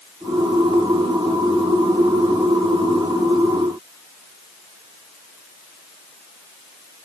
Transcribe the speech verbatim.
(no speech)